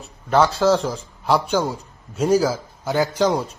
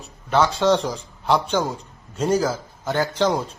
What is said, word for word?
dark soya sauce, half চামচ vinegar আর এক চামচ